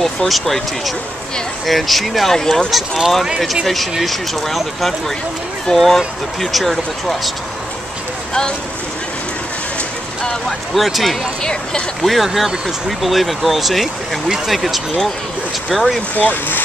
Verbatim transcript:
a first grade teacher, yes. And she now works on education issues around the country for the Pew Charitable Trust. Um, uh, what? We're a team. Why are you here? We are here because we believe in Girls Incorporated, and we think it's more, it's very important